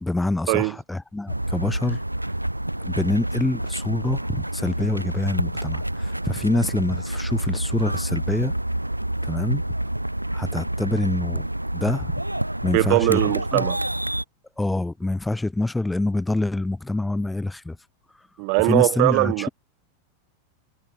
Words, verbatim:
بمعنى طيب. أصح إحنا كبشر بننقل صورة سلبية وإيجابية عن المجتمع. ففي ناس لما تشوف الصورة السلبية، تمام، هتعتبر إنه ده ما ينفعش بيضلل يت- المجتمع، اه ما ينفعش يتنشر لأنه بيضلل المجتمع وما إلى خلافه. مع ان وفي هو ناس تانية فعلا. هتشوف